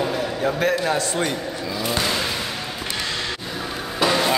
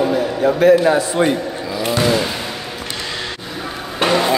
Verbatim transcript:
Man, y'all better not sleep. All right.